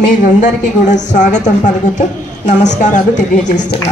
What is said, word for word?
మీరందరికీ కూడా స్వాగతం పలుకుతూ నమస్కారాలు తెలియజేస్తున్నాను.